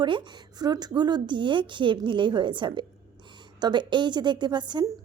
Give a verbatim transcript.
করে ফ্রুটগুলো দিয়ে খেয়ে নিলেই হয়ে যাবে। তবে এই যে দেখতে পাচ্ছেন